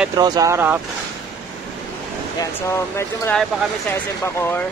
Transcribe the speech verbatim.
Metro sa harap. Yan, so medyo malayo pa kami sa S M Bacoor.